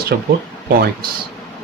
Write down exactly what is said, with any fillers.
about points.